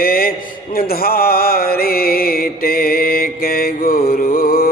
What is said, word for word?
धारी टेक गुरु